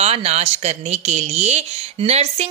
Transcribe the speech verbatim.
का नाश करने के लिए नरसिंह